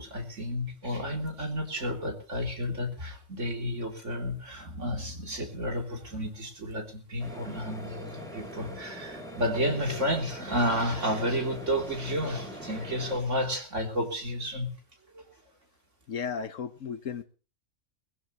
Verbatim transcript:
I think, or I'm not, I'm not sure, but I heard that they offer us several opportunities to Latin people and Latin people. But yeah, my friend, uh, a very good talk with you. Thank you so much. I hope see you soon. Yeah, I hope we can